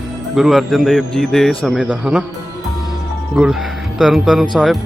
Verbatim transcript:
ਗੁਰੂ ਅਰਜਨ ਦੇਵ ਜੀ ਦੇ ਸਮੇਂ ਦਾ, ਹੈ ਨਾ। ਗੁਰ ਤਰਨ ਤਾਰਨ ਸਾਹਿਬ